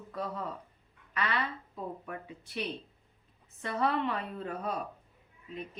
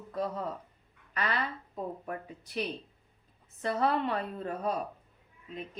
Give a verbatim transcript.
કહ આ પોપટ છે. સહ મયુરઃ એટલે કે